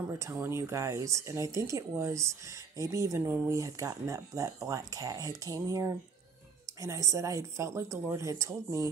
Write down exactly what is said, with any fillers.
I remember telling you guys, and I think it was maybe even when we had gotten that, that black cat had came here, and I said I had felt like the Lord had told me